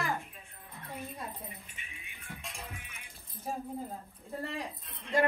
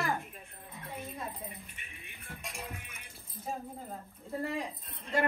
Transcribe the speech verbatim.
नहीं खाते हैं।